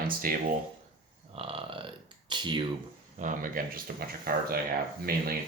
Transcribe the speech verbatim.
unstable uh, cube. Um, again, just a bunch of cards I have mainly